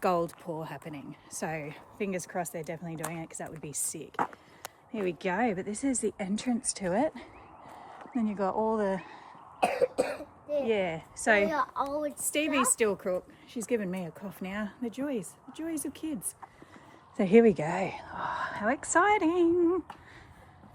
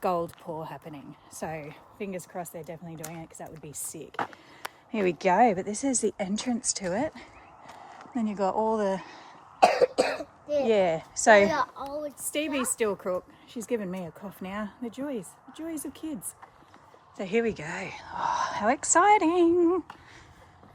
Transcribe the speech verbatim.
gold pour happening. So fingers crossed they're definitely doing it, because that would be sick. Here we go, but this is the entrance to it. Then you've got all the, yeah, so Stevie's still crook. She's given me a cough now. The joys, the joys of kids. So here we go. Oh, how exciting.